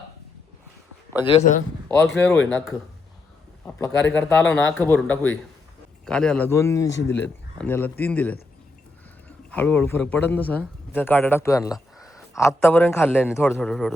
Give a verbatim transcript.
म्हणजे कसं all clear होईल अख्खं. आपला कार्यकर्ता आला ना अख्खं भरून टाकू. काल याला दोन इंजेक्शन दिलेत आणि याला तीन दिलेत. हळूहळू फरक पडत नसा त्या काड्या टाकतो यांना. आत्तापर्यंत खाल्ल्याने थोडं थोडं थोडं